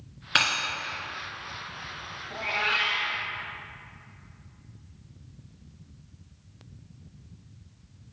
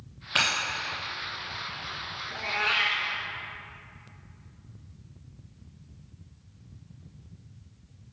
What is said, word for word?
(no speech)